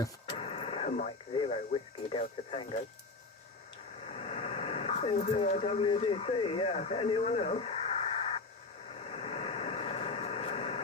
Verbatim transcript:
Mike Zero Whiskey Delta Tango. Zero W D C, yeah. Anyone else?